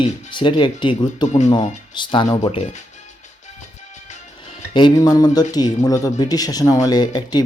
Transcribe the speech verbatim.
সিলেটের একটি গুরুত্বপূর্ণ স্থানও বটে। এই বিমানবন্দরটি মূলত ব্রিটিশ শাসনামলে একটি